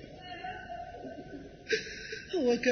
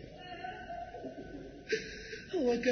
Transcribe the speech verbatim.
هو